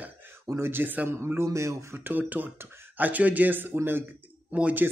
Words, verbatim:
unojesa mlume ufutototo. Acho jes una mojes